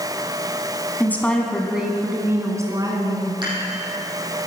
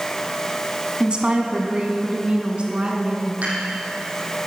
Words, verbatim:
In spite of her grief, Rudamina was glad with him.